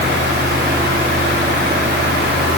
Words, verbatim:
(no speech)